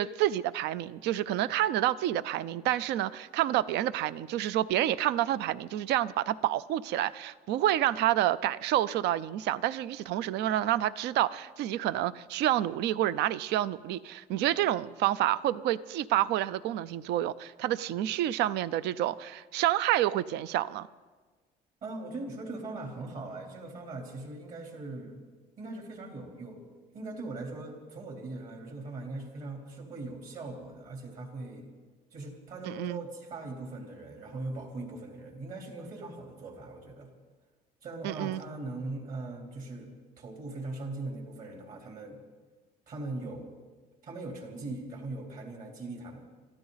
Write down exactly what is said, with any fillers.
自己的排名，就是可能看得到自己的排名，但是呢看不到别人的排名，就是说别人也看不到他的排名，就是这样子把他保护起来，不会让他的感受受到影响。但是与此同时呢，又让让他知道自己可能需要努力或者哪里需要努力。你觉得这种方法会不会既发挥了它的功能性作用，他的情绪上面的这种伤害又会减小呢？嗯，我觉得你说这个方法很好哎，这个方法其实应该是应该是非常有有，应该对我来说，从我的理解上来说，这个方法应该是非常是会有效果的，而且它会就是它能够激发一部分的人，然后又保护一部分的人，应该是一个非常好的做法，我觉得。这样的话，它能呃就是头部非常伤筋的那部分人的话，他们他们有他们有成绩，然后有排名来激励他们。